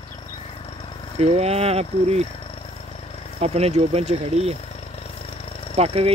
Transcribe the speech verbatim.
पूरी अपने जोबन च खड़ी है, पक गई।